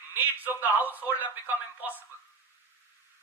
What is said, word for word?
Needs of the household have become impossible.